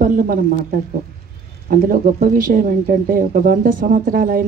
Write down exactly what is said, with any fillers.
పనులు మనం మాట్లాడుకోం. అందులో గొప్ప విషయం ఏంటంటే ఒక వంద సంవత్సరాలైన